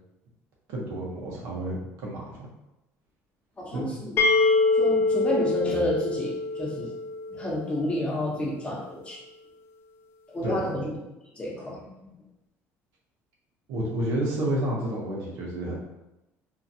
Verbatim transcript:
更多的摩擦会更麻烦。好像是，就除非女生真的自己就是很独立，然后自己赚很多钱，我觉得她可能就这一块。我我觉得社会上这种问题就是很